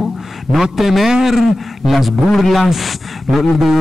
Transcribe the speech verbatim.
no temer las burlas,